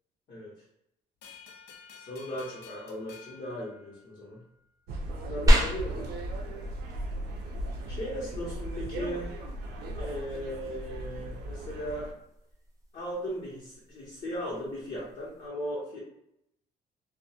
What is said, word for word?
Evet. Sonu daha çok almak için daha iyi biliyorsun o zaman. Şey nasıl dostum peki? Ee, mesela aldım bir hisse, hisseyi aldım bir fiyattan ama o fi-